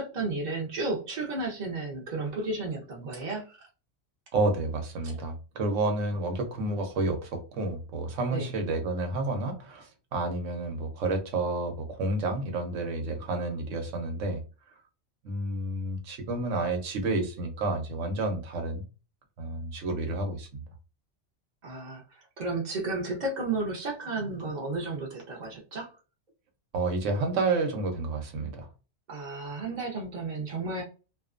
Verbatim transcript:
하셨던 일은 쭉 출근하시는 그런 포지션이었던 거예요? 어 네 맞습니다. 그거는 원격 근무가 거의 없었고 뭐 네. 사무실 내근을 하거나 아니면은 뭐 거래처 뭐 공장 이런 데를 이제 가는 일이었었는데 음 지금은 아예 집에 있으니까 이제 완전 다른 그런 식으로 일을 하고 있습니다. 아 그럼 지금 재택근무로 시작한 건 어느 정도 됐다고 하셨죠? 어 이제 한 달 정도 된 것 같습니다. 아 한 달 정도면 정말